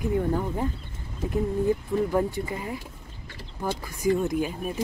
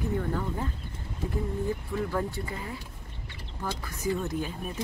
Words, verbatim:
नहीं बना होगा, लेकिन ये पुल बन चुका है। बहुत खुशी हो रही है। मैं तो